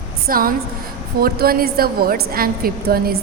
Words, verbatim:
Psalms, fourth one is the words and fifth one is